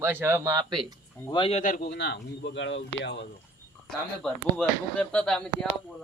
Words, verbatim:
બસ હવે માપે ઊંઘવા જો તાર કોક ના ઊંઘ બગાડવા ઉડી આવો તો તમે ભરભુ ભરભુ કરતા હતા અમે ત્યાં બોલા